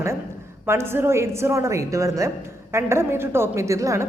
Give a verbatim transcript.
One zero eight zero ആണ് rate വരുന്നത്. രണ്ടര മീറ്റർ ടോപ്പ് മെറ്റീരിയലാണ്.